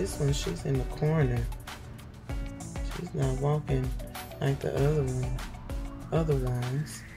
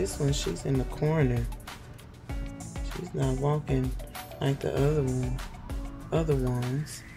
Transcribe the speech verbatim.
This one, she's in the corner. She's not walking like the other one, other ones.